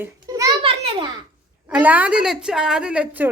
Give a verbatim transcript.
അല്ല ആദ്യം ലച്ചു ആദ്യം ലച്ചു